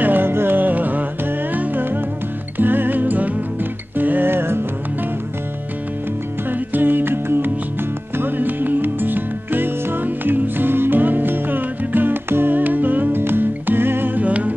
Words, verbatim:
Heather, Heather, Heather, Heather. Daddy, take a goose, cut it loose, drink some juice and mother God, you got Heather, Heather.